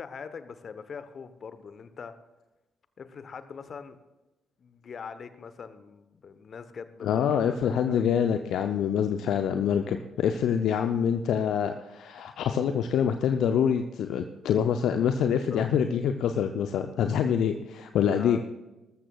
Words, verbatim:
في حياتك، بس هيبقى فيها خوف برضو ان انت افرض حد مثلا جه عليك مثلا، ناس جت اه بمركب افرض حد وكده. جالك يا عم مسجد فعلا مركب، افرض يا عم انت حصل لك مشكلة محتاج ضروري ت- تروح مثلا مثلا افرض يا عم بالظبط. رجليك اتكسرت مثلا هتعمل ايه؟ ولا ايديك؟ اه